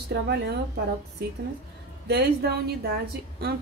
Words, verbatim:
trabalhando para oxítonas desde a unidade anterior.